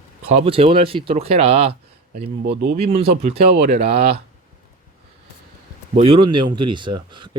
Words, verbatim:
과부 재혼할 수 있도록 해라. 아니면 뭐 노비 문서 불태워버려라. 뭐 이런 내용들이 있어요.